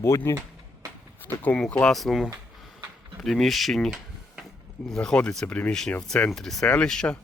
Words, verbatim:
Будні в такому класному приміщенні. Знаходиться приміщення в центрі селища.